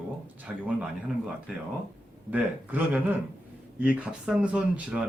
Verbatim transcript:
작용을 많이 하는 것 같아요. 네, 그러면은 이 갑상선 질환